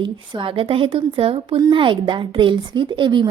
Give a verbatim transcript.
स्वागत आहे तुमचं पुन्हा एकदा ट्रेल्स विथ एबी